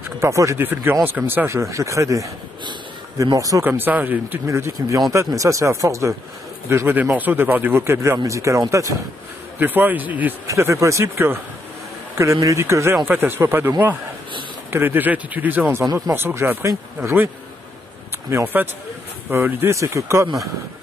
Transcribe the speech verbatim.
Parce que parfois j'ai des fulgurances comme ça, je, je crée des, des morceaux comme ça, j'ai une petite mélodie qui me vient en tête, mais ça c'est à force de, de jouer des morceaux, d'avoir du vocabulaire musical en tête. Des fois, il, il est tout à fait possible que, que la mélodie que j'ai, en fait, elle soit pas de moi, qu'elle ait déjà été utilisée dans un autre morceau que j'ai appris à jouer. Mais en fait, euh, l'idée c'est que comme